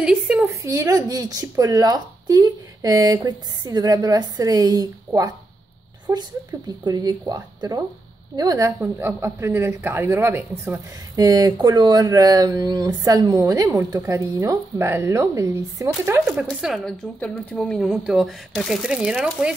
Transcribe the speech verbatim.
bellissimo filo di cipollotti, eh, questi dovrebbero essere i quattro, forse più piccoli dei quattro, devo andare a, a prendere il calibro, vabbè, insomma, eh, color um, salmone, molto carino, bello, bellissimo, che tra l'altro poi questo l'hanno aggiunto all'ultimo minuto, perché i premi erano questi.